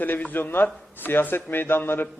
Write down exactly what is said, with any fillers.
televizyonlar, siyaset meydanları